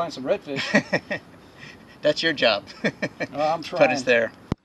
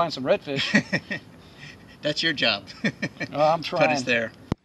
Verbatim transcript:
Find some redfish. That's your job. Well, I'm trying. Put us there.